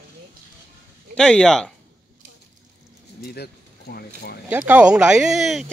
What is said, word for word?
Thế à? Đi được khoan này khoan này. Chắc câu ổn đấy.